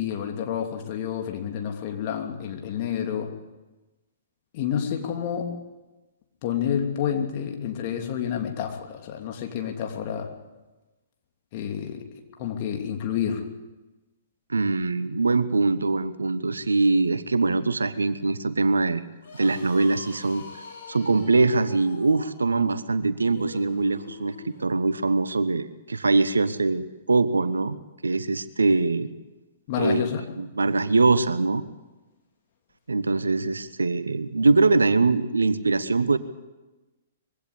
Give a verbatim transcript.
y el boleto rojo estoy yo, felizmente no fue el blanco, el, el negro. Y no sé cómo poner el puente entre eso y una metáfora. O sea, no sé qué metáfora eh, como que incluir. Mm, buen punto, buen punto. Sí, es que bueno, tú sabes bien que en este tema de, de las novelas sí son, son complejas y uf, toman bastante tiempo, sin ir muy lejos. Un escritor muy famoso que, que falleció hace poco, ¿no? Que es este... Vargas Llosa. Vargas Llosa, ¿no? Entonces, este, yo creo que también la inspiración puede